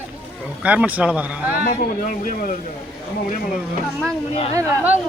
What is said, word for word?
Garments வேலை பார்க்குறாங்க. அம்மா அப்பா கொஞ்சம் நாள் முடியாமல் இருக்காங்க. அம்மா முடியாமல் இருக்காங்க.